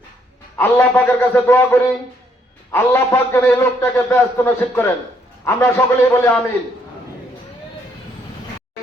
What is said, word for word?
আল্লাহ পাকের কাছে দোয়া করি, আল্লাহ পাক যেন এই লোকটাকে ব্যস্ত নসিব করেন। আমরা সকলেই বলি আমিন।